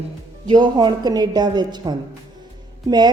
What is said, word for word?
ਜੋ ਹੁਣ ਕੈਨੇਡਾ ਵਿੱਚ ਹਨ। ਮੈਂ